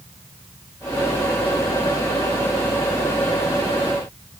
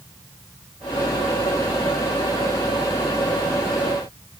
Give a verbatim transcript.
(no speech)